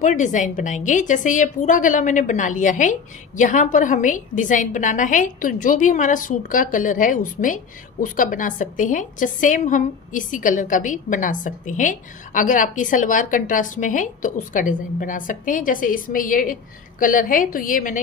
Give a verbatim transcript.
पर डिजाइन बनाएंगे। जैसे ये पूरा गला मैंने बना लिया है, यहाँ पर हमें डिजाइन बनाना है तो जो भी हमारा सूट का कलर है उसमें उसका बना सकते हैं। जस्ट सेम हम इसी कलर का भी बना सकते हैं। अगर आपकी सलवार कंट्रास्ट में है तो उसका डिजाइन बना सकते हैं। जैसे इसमें ये कलर है तो ये मैंने